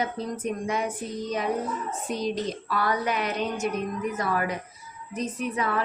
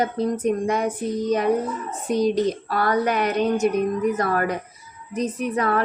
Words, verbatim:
pins in the C L C D, all the arranged in this order. This is all